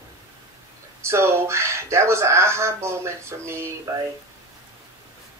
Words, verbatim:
So that was an aha moment for me. Like,